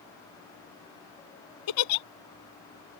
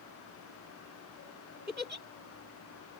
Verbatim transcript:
(no speech)